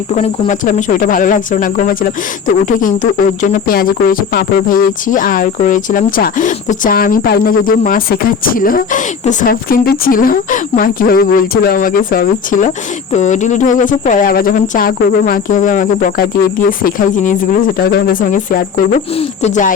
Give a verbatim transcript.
একটুখানি ঘুমাচ্ছিলাম, শরীরটা ভালো লাগছিল না, ঘুমাচ্ছিলাম। তো উঠে কিন্তু ওর জন্য পেঁয়াজি করেছি, পাঁপড় ভেজেছি আর করেছিলাম চা। তো চা আমি পারি না, যদিও মা শেখাচ্ছিল, তো সব কিন্তু ছিল, মা কীভাবে বলছিল আমাকে সবই ছিল। তো ডিলিট হয়ে গেছে, পরে আবার যখন চা করবো মা কীভাবে আমাকে বকা দিয়ে দিয়ে শেখাই জিনিসগুলো, সেটাও তোমাদের সঙ্গে শেয়ার করবো। তো যাই